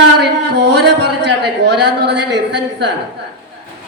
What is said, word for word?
കോര പറിച്ചാട്ടെ. കോര എന്ന് പറഞ്ഞാൽ എസൻസ് ആണ്.